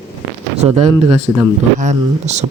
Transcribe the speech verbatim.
Saudara yang dikasih dalam Tuhan,